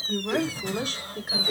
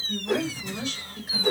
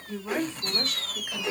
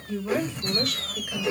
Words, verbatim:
You were foolish because